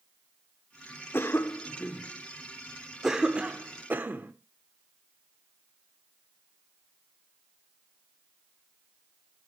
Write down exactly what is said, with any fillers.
(no speech)